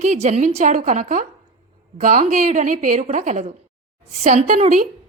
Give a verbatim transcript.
జన్మించాడు కనుక గాంగేయుడు అనే పేరు కూడా కలదు. శంతనుడి